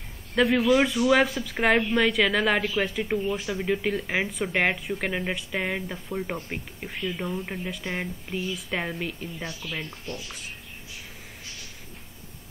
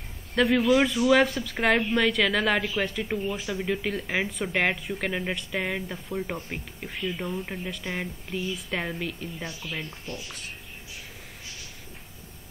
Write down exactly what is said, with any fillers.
The viewers who have subscribed my channel are requested to watch the video till end so that you can understand the full topic. If you don't understand, please tell me in the comment box.